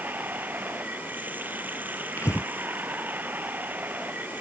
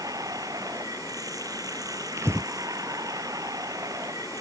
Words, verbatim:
(no speech)